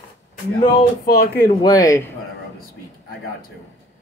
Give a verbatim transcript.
Yeah, no fucking way. Whatever, I'll just speak. I got to.